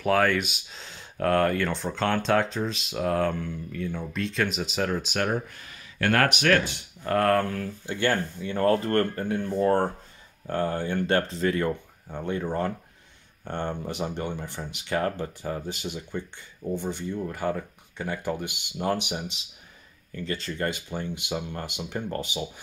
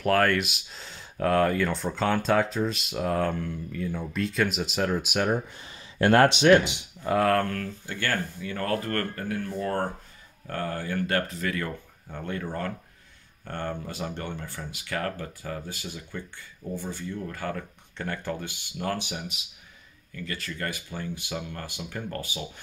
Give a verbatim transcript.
plies, uh, you know, for contactors, um, you know, beacons, et cetera, et cetera. And that's it. Um, again, you know, I'll do a, an in more uh, in-depth video uh, later on um, as I'm building my friend's cab. But uh, this is a quick overview of how to connect all this nonsense and get you guys playing some uh, some pinball. So